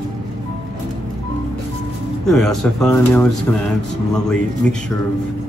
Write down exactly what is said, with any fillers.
There we go, so finally now we're just going to add some lovely mixture of